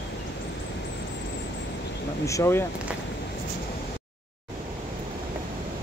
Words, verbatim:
Let me show you.